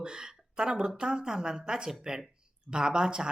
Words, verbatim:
తన వృత్తాంతాన్నంతా చెప్పాడు. బాబా చాలా